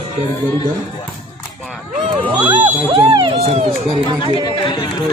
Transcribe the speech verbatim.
dari Garuda. Lalu tajam servis dari Majid.